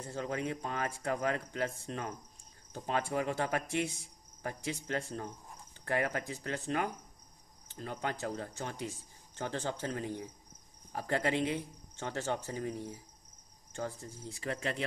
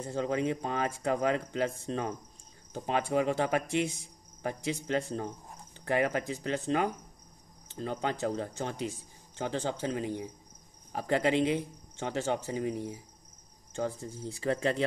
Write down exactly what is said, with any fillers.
ऐसे सॉल्व करेंगे, पाँच का वर्ग प्लस नौ, तो पाँच का वर्ग होता है पच्चीस, पच्चीस प्लस नौ, तो क्या आएगा पच्चीस प्लस नौ, नौ पाँच चौदह, चौंतीस, चौंतीस ऑप्शन में नहीं है। अब क्या करेंगे, चौंतीस ऑप्शन में नहीं है, चौंतीस। इसके बाद क्या किया